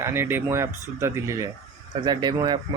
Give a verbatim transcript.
आणि डेमो ॲपसुद्धा दिलेली आहे. तर त्या डेमो ॲप